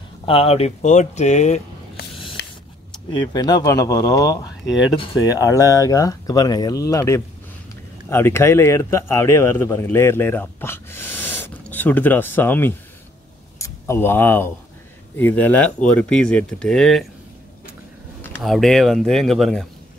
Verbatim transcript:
அப்படி போட்டு இப்போ என்ன பண்ண போகிறோம், எடுத்து அழகாக பாருங்கள் எல்லாம் அப்படியே அப்படி கையில் எடுத்து அப்படியே வருது பாருங்கள், லேயர் லேயர். அப்பா சுடுதுரா சாமி. வாவ். இதில் ஒரு பீஸ் எடுத்துகிட்டு அப்படியே வந்து இங்கே பாருங்கள்